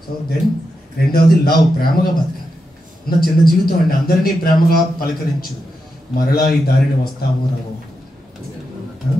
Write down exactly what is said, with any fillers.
So then రెండవది love, ప్రేమగా బతకాలి. ఉన్న చిన్న జీవితం అండి, అందరినీ ప్రేమగా పలకరించు. మరలా ఈ దారిని వస్తాము రావు.